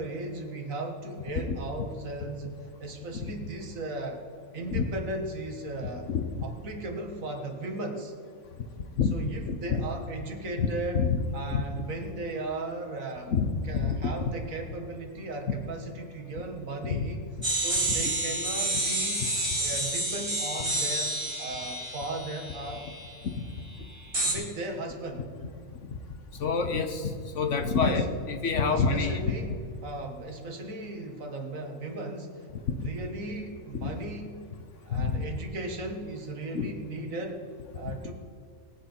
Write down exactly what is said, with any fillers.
age we have to earn ourselves, especially this uh, independence is uh, applicable for the women's. So if they are educated and when they are uh, ca- have the capability or capacity to earn money, so they cannot be uh, depend on their uh, father or with their husband. So yes, so that's why Yes, if we have money, especially uh, especially for the women's, really money and education is really needed uh, to